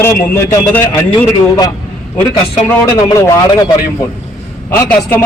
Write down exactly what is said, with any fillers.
മുന്നൂറ്റമ്പത് അഞ്ഞൂറ് രൂപ ഒരു കസ്റ്റമറോട് നമ്മൾ വാടക പറയുമ്പോൾ ആ കസ്റ്റമർ